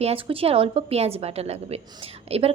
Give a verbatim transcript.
পেঁয়াজ কুচি আর অল্প পেঁয়াজ বাটা লাগবে। এবার